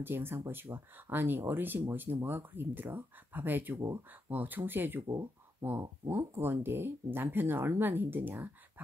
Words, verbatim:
영상 보시고 아니 어르신 모시는 뭐가 그렇게 힘들어? 밥 해주고 뭐 청소해주고 뭐 뭐 그건데 남편은 얼마나 힘드냐.